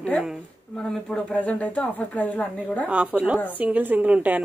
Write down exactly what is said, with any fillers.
మనం ఇప్పుడు ప్రెసెంట్ అయితే ఆఫర్ ప్రైస్ లో అన్ని కూడా ఆఫర్ లో సింగిల్ సింగిల్ ఉంటాయి.